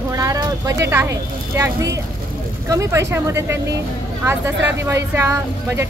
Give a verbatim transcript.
होणारं बजेट आहे ते अगदी कमी पैशामध्ये त्यांनी आज दसरा दिवाळीच्या बजेट